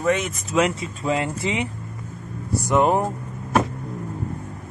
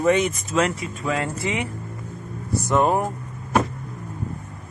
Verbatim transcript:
It's twenty twenty, so